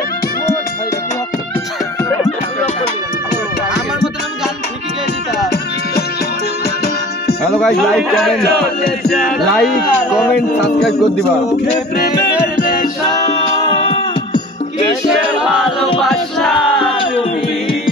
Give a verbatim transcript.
Hello guys, like comment like comment subscribe করে দিবা। প্রেমের নেশা কিসের ভালোবাসা তুমি